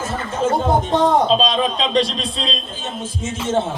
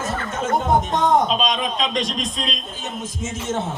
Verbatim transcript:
ও বাবা আবার একটা বেশি বিশ্রী মুসলিম দিয়ে রাখা